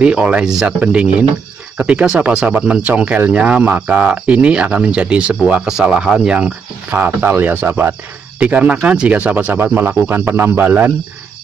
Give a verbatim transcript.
oleh zat pendingin. Ketika sahabat-sahabat mencongkelnya, maka ini akan menjadi sebuah kesalahan yang fatal ya sahabat. Dikarenakan jika sahabat-sahabat melakukan penambalan